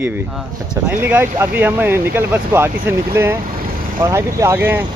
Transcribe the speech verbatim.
ये भी हाँ। अच्छा फाइनली गाइस अभी हम निकल बस गुवाहाटी से निकले हैं और हाईवे पे आ गए हैं।